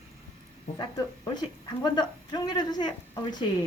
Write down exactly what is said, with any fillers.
싹둑. 옳지. 한 번 더 쭉 밀어주세요. 옳지.